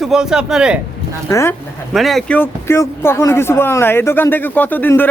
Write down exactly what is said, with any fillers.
বলছে আপনারে? হ্যাঁ, মানে কেউ কেউ কখনো কিছু বলে না। এই দোকান থেকে কতদিন ধরে